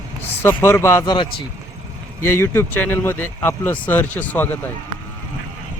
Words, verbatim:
सफर बाजाराची या यूट्यूब चॅनलमध्ये आपलं सहर्ष स्वागत आहे.